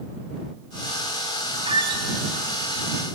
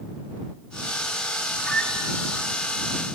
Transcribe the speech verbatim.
(no speech)